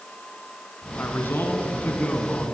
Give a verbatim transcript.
I resolved to go on